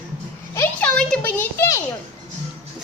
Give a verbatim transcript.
Ele é muito bonitinho.